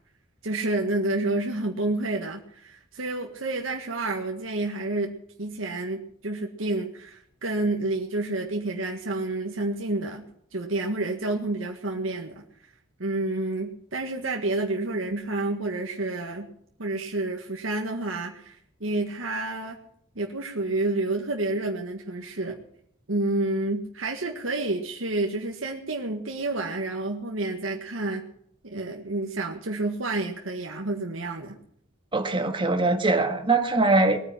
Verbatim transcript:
就是那个时候是很崩溃的。所以所以在首尔，我建议还是提前就是订跟离就是地铁站相相近的酒店，或者是交通比较方便的。嗯，但是在别的，比如说仁川或者是或者是釜山的话，因为它也不属于旅游特别热门的城市，嗯，还是可以去，就是先订第一晚，然后后面再看，呃，你想就是换也可以啊，或怎么样的。OK OK，我了解了。那看来